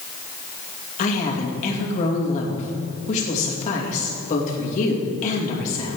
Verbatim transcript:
I have an ever-growing loaf, which will suffice both for you and ourselves.